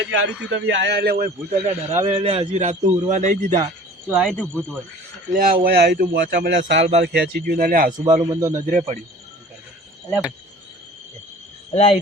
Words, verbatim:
આડી તમે આયા એટલે ઓય ભૂત એટલે ડરાવે એટલે હજી રાત તો ઉરવા નહીં દીધા તો આય તું ભૂત હોય એટલે આ ઓય આવી તું મોચા મને સાલ બાલ ખેંચી ગયું એટલે હાસુબાનું મને તો નજરે પડ્યું એટલે એટલે